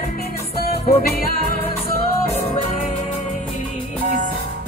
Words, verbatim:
For the hours always